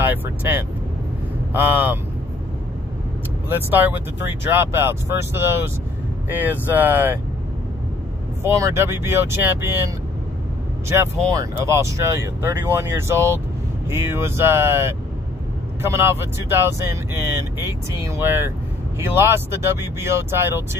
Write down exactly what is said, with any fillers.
for tenth. Um, let's start with the three dropouts. First of those is uh, former W B O champion Jeff Horn of Australia, thirty-one years old. He was uh, coming off of two thousand eighteen where he lost the W B O title to